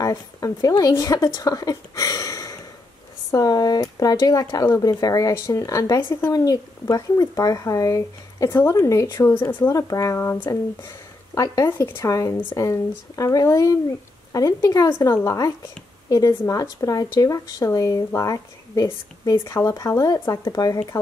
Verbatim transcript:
I'm feeling at the time. So, but I do like to add a little bit of variation, and basically when you're working with boho, it's a lot of neutrals and it's a lot of browns and like earthy tones, and I really, I didn't think I was going to like it as much, but I do actually like this these colour palettes, like the boho colour